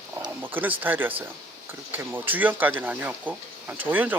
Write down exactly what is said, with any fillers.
어, 뭐 그런 스타일이었어요. 그렇게 뭐 주연까지는 아니었고 한 조연 정도